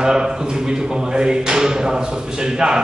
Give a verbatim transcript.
aver contribuito con magari quello che era la sua specialità.